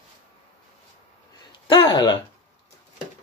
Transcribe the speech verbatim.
Täällä!